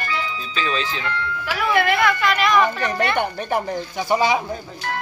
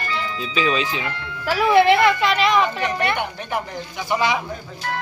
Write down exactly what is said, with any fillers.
Ibeh wa isi no. Telu we ka kane oh peleng. Betam betam be sasola.